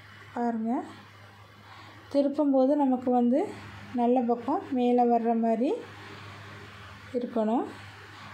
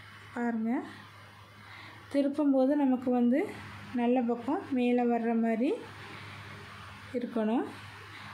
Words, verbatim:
பாருங்கள், திருப்பும்போது நமக்கு வந்து நல்ல பக்கம் மேலே வர்ற மாதிரி இருக்கணும்.